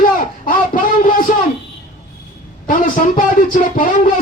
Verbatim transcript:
ఆ పొలం కోసం తను సంపాదించిన పొలం కోసం